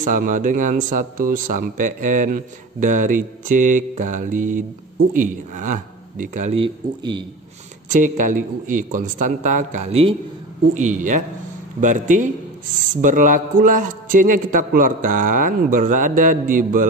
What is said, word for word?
sama dengan satu sampai N dari C kali U I. Nah, dikali U I. C kali U I, konstanta kali U I ya. Berarti berlakulah C-nya kita keluarkan berada di belakang